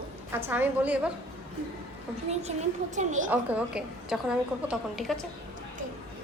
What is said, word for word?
আচ্ছা আমি বলি এবার ওকে ওকে যখন আমি করবো তখন, ঠিক আছে?